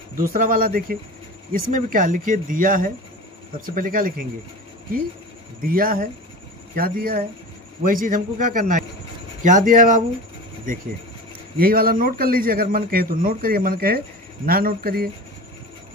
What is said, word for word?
दूसरा वाला देखिए, इसमें भी क्या लिखिए, दिया है। सबसे पहले क्या लिखेंगे कि दिया है। क्या दिया है, वही चीज़ हमको क्या करना है, क्या दिया है बाबू, देखिए यही वाला नोट कर लीजिए। अगर मन कहे तो नोट करिए, मन कहे ना नोट करिए।